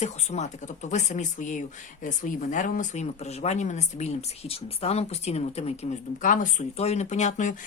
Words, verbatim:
психосоматика, тобто ви самі своєю, своїми нервами, своїми переживаннями, нестабільним психічним станом, постійними тими якимись думками, суєтою непонятною,